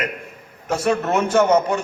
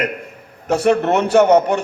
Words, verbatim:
तसं ड्रोनचा वापर